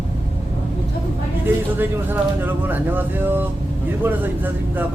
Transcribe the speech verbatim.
이대희 선생님을 사랑하는 여러분 안녕하세요. 일본에서 인사드립니다.